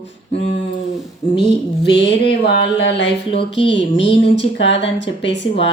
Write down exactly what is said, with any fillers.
మీ వేరే వాళ్ళ లైఫ్లోకి మీ నుంచి కాదని చెప్పేసి